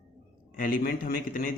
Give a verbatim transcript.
element हमें कितने